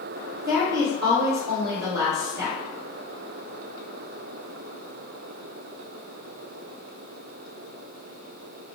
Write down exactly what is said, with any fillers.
Therapy is always only the last step.